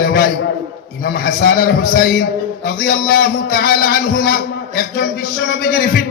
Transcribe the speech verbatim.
ভাই ইমাম হাসান আর হুসাইন রাদিয়াল্লাহু তাআলা আনহুমা একজন বিশ্বনবীর